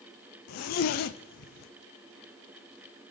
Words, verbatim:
(no speech)